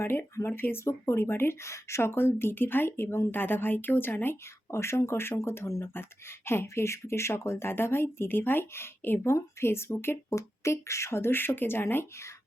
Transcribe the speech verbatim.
আমার ফেসবুক পরিবারের সকল দিদিভাই এবং দাদাভাইকেও জানাই অসংখ্য অসংখ্য ধন্যবাদ। হ্যাঁ, ফেসবুকের সকল দাদাভাই দিদিভাই এবং ফেসবুকের প্রত্যেক সদস্যকে জানাই